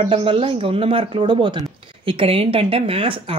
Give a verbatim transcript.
పడడం వల్ల ఇంకా ఉన్న మార్కులు కూడా పోతాయి. ఇక్కడ ఏంటంటే మ్యాథ్స్